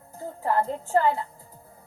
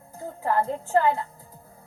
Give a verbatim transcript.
to target China.